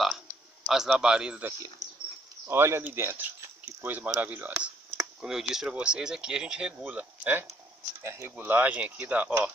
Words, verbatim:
botar as labaredas daqui. Olha ali dentro, que coisa maravilhosa. Como eu disse para vocês, aqui a gente regula, né? É a regulagem aqui da, ó,